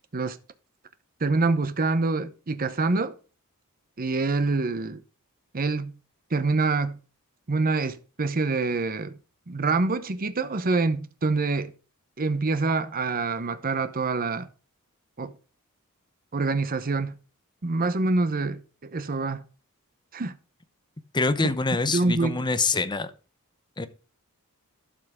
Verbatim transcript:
Los terminan buscando y cazando y él, él termina una especie de Rambo chiquito, o sea, en donde empieza a matar a toda la o- organización. Más o menos de eso va. Creo que alguna vez John vi como Wick. una escena.